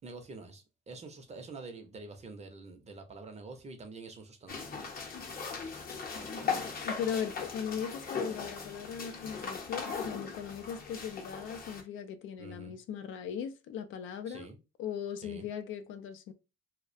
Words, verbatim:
Negocio no es. Es, un susta- es una deri- derivación del- de la palabra negocio y también es un sustantivo. Pero a ver, cuando me dices que deriva la palabra negocio, cuando cuando me dices que es derivada, ¿significa que tiene la Ujú. misma raíz la palabra? Sí, ¿O sí. significa que cuánto al sin-